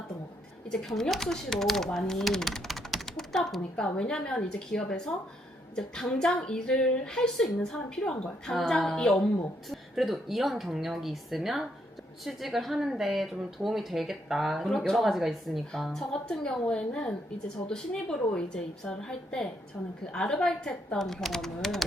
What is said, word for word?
것 같아요. 이제 경력 수시로 많이 뽑다 보니까, 왜냐면 이제 기업에서 이제 당장 일을 할 수 있는 사람 필요한 거야. 당장 아, 이 업무. 그래도 이런 경력이 있으면 취직을 하는데 좀 도움이 되겠다. 그렇죠. 여러 가지가 있으니까. 저 같은 경우에는 이제 저도 신입으로 이제 입사를 할 때 저는 그 아르바이트 했던 경험을